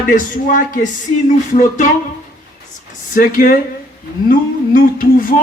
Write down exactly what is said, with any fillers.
de soi que si nous flottons, c'est que nous nous trouvons